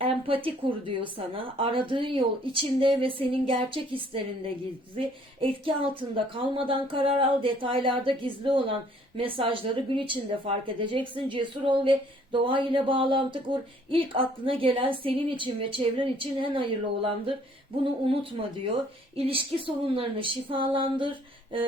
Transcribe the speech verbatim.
empati kur diyor sana. Aradığın yol içinde ve senin gerçek hislerinde gizli. Etki altında kalmadan karar al. Detaylarda gizli olan mesajları gün içinde fark edeceksin. Cesur ol ve doğa ile bağlantı kur. İlk aklına gelen senin için ve çevren için en hayırlı olandır. Bunu unutma diyor. İlişki sorunlarını şifalandır.